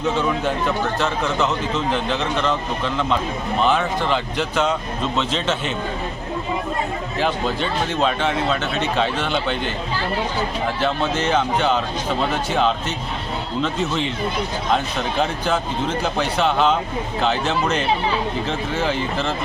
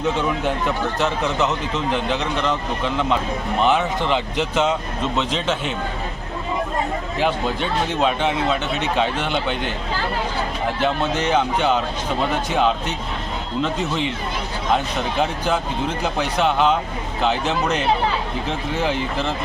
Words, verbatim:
करून त्यांचा प्रचार करत आहोत, इथून जनजागरण करत आहोत, लोकांना महाराष्ट्र राज्याचा जो बजेट आहे त्या बजेटमध्ये वाटा आणि वाट्यासाठी कायदा झाला पाहिजे, ज्यामध्ये आमच्या आर समाजाची आर्थिक उन्नती होईल आणि सरकारच्या तिजोरीतला पैसा हा कायद्यामुळे इकडे इतर